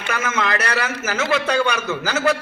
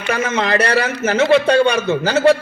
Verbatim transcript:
ಮಾಡ್ಯಾರ ಅಂತ ನನಗೆ ಗೊತ್ತಾಗಬಾರ್ದು. ನನಗೆ ಗೊತ್ತ